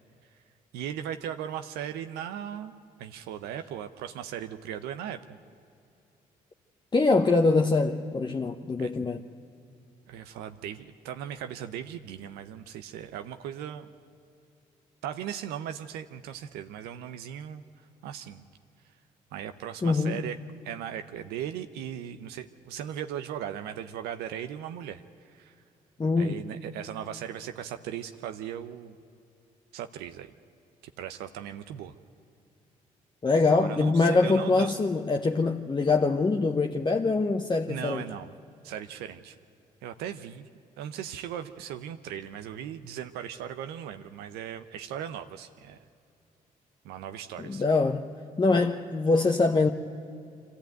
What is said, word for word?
E ele vai ter agora uma série na. A gente falou da Apple, a próxima série do criador é na Apple. Quem é o criador da série original do Breaking Bad? Eu ia falar David. Tá na minha cabeça David Gilliam, mas eu não sei se é alguma coisa. Tá vindo esse nome, mas não, sei, não tenho certeza. Mas é um nomezinho assim. Aí a próxima Uhum. série é, é na- é- é dele e não sei, você não via do advogado, né? Mas do advogado era ele e uma mulher. Aí, Uhum. né, essa nova série vai ser com essa atriz que fazia o, essa atriz aí, que parece que ela também é muito boa. Legal. Agora E- não Mas vai sei, eu não, continuar não, assim, é tipo ligado ao mundo do Breaking Bad ou é uma série não é diferente? não, série diferente. Eu até vi, eu não sei se chegou a vi- se eu vi um trailer, mas eu vi dizendo qual era a história, agora eu não lembro, mas é, é história nova assim, é uma nova história assim. Da hora. Não, é você sabendo